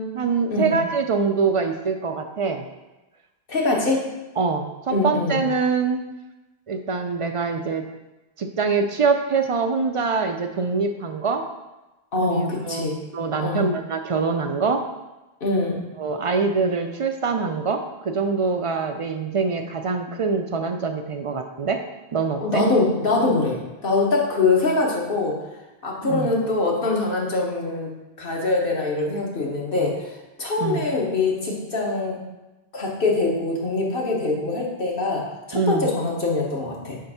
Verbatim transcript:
한 세 음. 가지 정도가 있을 것 같아. 세 가지? 어. 첫 음음. 번째는 일단 내가 이제 직장에 취업해서 혼자 이제 독립한 거. 어 그리고 그치. 또 남편 어. 만나 결혼한 거. 음. 그리고 아이들을 출산한 거. 그 정도가 내 인생의 가장 큰 전환점이 된 것 같은데 넌 어 어때? 나도 나도 그래. 나도 딱 그 세 가지고 앞으로는 음. 또 어떤 전환점을 가져야 되나 이런 생각도 있는데 처음에 음. 우리 직장 갖게 되고 독립하게 되고 할 때가 첫 번째 음. 전환점이었던 것 같아.